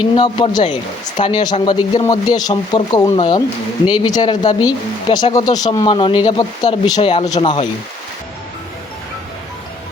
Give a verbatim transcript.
বিভিন্ন পর্যায়ে স্থানীয় সাংবাদিকদের মধ্যে সম্পর্ক উন্নয়ন, ন্যায় বিচারের দাবি, পেশাগত সম্মান ও নিরাপত্তার বিষয়ে আলোচনা হয়।